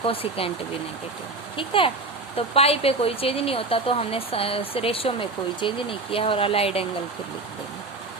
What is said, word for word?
Cosecant भी negative. ठीक है, तो पाई पे कोई चेंज नहीं होता, तो हमने रेशियो में कोई चेंज नहीं किया और अलाइड एंगल फिर लिख देंगे।